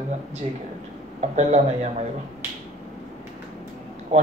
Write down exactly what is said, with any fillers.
J caret. अब पहला नहीं है हमारे को